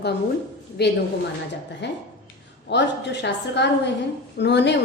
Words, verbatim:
का मूल वेदों को माना जाता है और जो शास्त्रकार हुए हैं उन्होंने